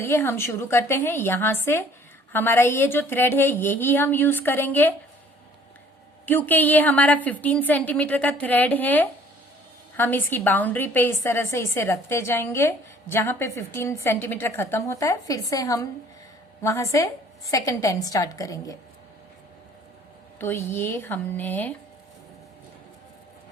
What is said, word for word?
चलिए हम शुरू करते हैं। यहां से हमारा ये जो थ्रेड है यही हम यूज करेंगे, क्योंकि ये हमारा पंद्रह सेंटीमीटर का थ्रेड है। हम इसकी बाउंड्री पे इस तरह से इसे रखते जाएंगे, जहां पे पंद्रह सेंटीमीटर खत्म होता है फिर से हम वहां से सेकंड टाइम स्टार्ट करेंगे। तो ये हमने